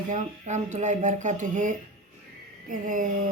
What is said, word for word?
Rahmetullahi Berkatühü.